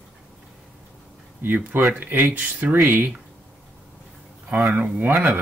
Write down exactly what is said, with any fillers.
you put H three on one of them.